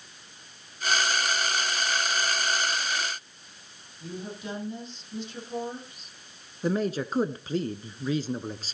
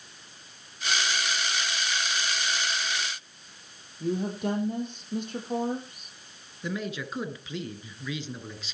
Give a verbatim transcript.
You have done this, Mister Forbes? The Major could plead reasonable excuse.